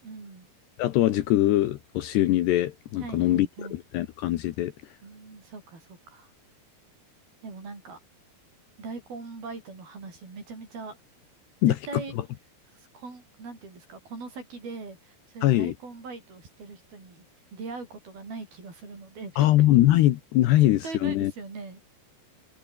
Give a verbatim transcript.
あとは塾を週にで、なんはいかのんびりやはいはい。るみたいな感じで。うん、そうかそうか。でもなんか、大根バイトの話めちゃめちゃ、大絶対、根は。こん、なんていうんですか、この先で、そういう大はい。根バイトをしてる人に出会うことがない気がするので、ああ、もうない、ない絶です対ないでよね。すよね。